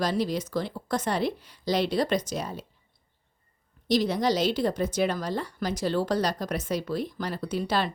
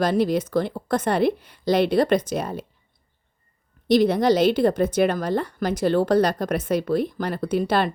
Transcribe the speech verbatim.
ఇవన్నీ వేసుకొని ఒక్కసారి లైట్గా ప్రెస్ చేయాలి. ఈ విధంగా లైట్గా ప్రెస్ చేయడం వల్ల మంచిగా లోపల దాకా ప్రెస్ అయిపోయి మనకు తింటా